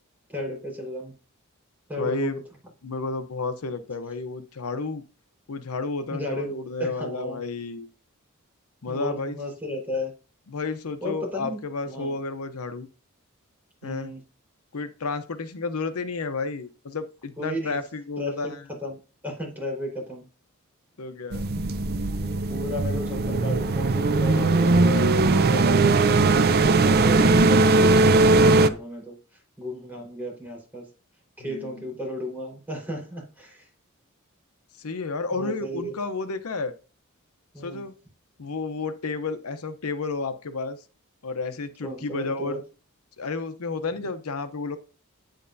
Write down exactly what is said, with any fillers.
Third पे चल रहा हूँ। थर्ड भाई बहुत। मेरे को तो बहुत सही लगता है भाई वो झाड़ू। वो झाड़ू होता है ना जो झाड़ू। तोड़ने वाला हाँ, भाई। मजा बहुत भाई। मस्त रहता है। भाई सोचो और पता नहीं। आपके पास हो हाँ। अगर वो झाड़ू है। हम्म। कोई ट्रांसपोर्टेशन का जरूरत ही नहीं है भाई मतलब इतना कोई ट्रैफिक होता ट्रैफिक है। खत्म। ट्रैफिक खत्म। तो क्या। पूरा मेरे को चक्कर काट कौन सी जगह भागो पूरा घूमूंगा मैं तो। घूम घाम के अपने आसपास खेतों के ऊपर उड़ूंगा। सही है यार और ये मजा ही है। उनका वो देखा है। सोचो हम्म। वो वो टेबल ऐसा टेबल हो आपके पास और ऐसे कौन चुटकी सा बजाओ और टेबल? अरे उसमें होता नहीं जब जहाँ पे वो लोग